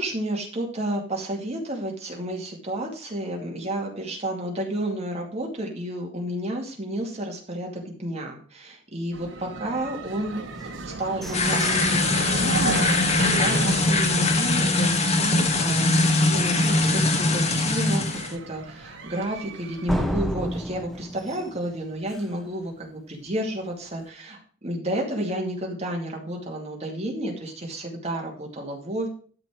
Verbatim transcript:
Можешь мне что-то посоветовать в моей ситуации? М, Я перешла на удаленную работу, и у меня сменился распорядок дня. И вот пока он стал для меня слишком сложным, я как-то не могу войти а, ну, в привычную рутину, какой-то график или не могу его, то есть я его представляю в голове, но я не могу его как бы придерживаться. М, До этого я никогда не работала на удалении, то есть я всегда работала в офисе,